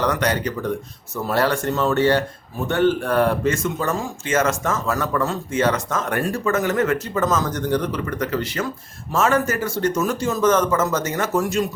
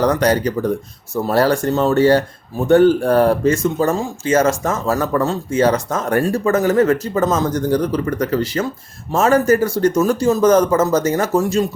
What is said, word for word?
தான் தயாரிக்கப்பட்டது. ஸோ மலையாள சினிமாவுடைய முதல் பேசும் படமும் டிஆர்எஸ் தான், வண்ணப்படமும் டிஆர்எஸ் தான். ரெண்டு படங்களுமே வெற்றி படமாக அமைஞ்சதுங்கிறது குறிப்பிடத்தக்க விஷயம். மாடர்ன் தியேட்டர்ஸுடைய தொண்ணூற்றி ஒன்பதாவது படம் பார்த்தீங்கன்னா கொஞ்சம்